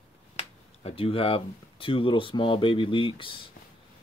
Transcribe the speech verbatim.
I do have two little small baby leaks